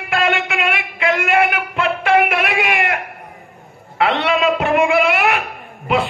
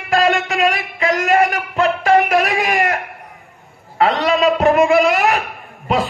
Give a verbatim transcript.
ತಾಲೂಕಿನಲ್ಲಿ ಕಲ್ಯಾಣ ಪಟ್ಟಣದಲ್ಲಿ ಅಲ್ಲಮ ಪ್ರಭುಗಳು ಬಸ್